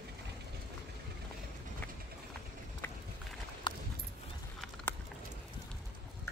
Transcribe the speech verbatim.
(no speech)